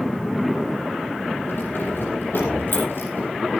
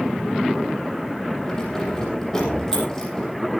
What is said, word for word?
(no speech)